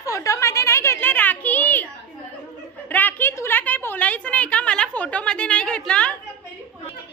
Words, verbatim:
Photo मध्ये नाही घेतले राखी. राखी तुला काही बोलायचं नाही का? मला फोटो मध्ये नाही घेतलं.